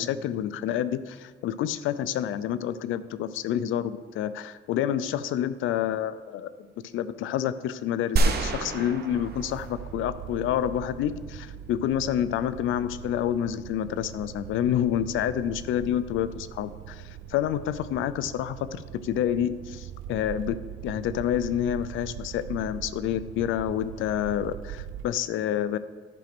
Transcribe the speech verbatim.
المشاكل والخناقات دي ما بتكونش فيها تنشنه، يعني زي ما انت قلت كده بتبقى في سبيل هزار وبت... ودايما الشخص اللي انت بتلا- بتلاحظها كتير في المدارس دي، الشخص اللي, اللي بيكون صاحبك وأق- وأقرب واحد ليك بيكون مثلا انت عملت معاه مشكلة أول ما نزلت المدرسة مثلا، فاهمني، ومن ساعات المشكلة دي وانتوا بقيتوا صحاب. فأنا متفق معاك الصراحة، فترة الابتدائي دي آه، بت- يعني تتميز إن هي ما فيهاش مسا- مسؤولية كبيرة، وانت بس آه،